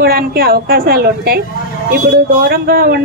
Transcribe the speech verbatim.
అవకాశాలు ఉంటాయి. ఇప్పుడు దూరంగా